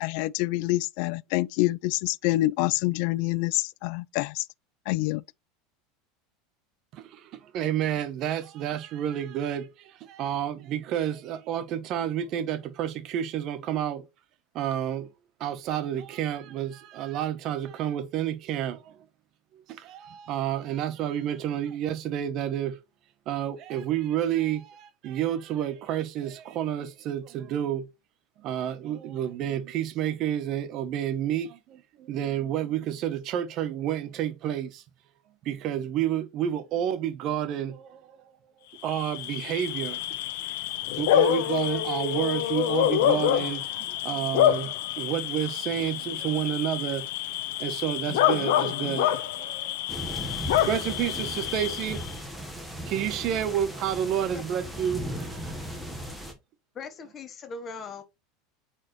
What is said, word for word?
I had to release that. I thank you. This has been an awesome journey in this uh, fast. I yield. Amen. That's that's really good, uh, because oftentimes we think that the persecution is going to come out uh, outside of the camp, but a lot of times it comes within the camp, uh, and that's why we mentioned on yesterday that if uh, if we really yield to what Christ is calling us to to do, uh, with being peacemakers and, or being meek, then what we consider church hurt wouldn't take place, because we will we will all be guarding our behavior. We will all be guarding our words. We will all be guarding uh, what we're saying to, to one another. And so that's good. That's good. Grace and peace, Sister Stacy. Can you share with how the Lord has blessed you? Grace and peace to the room.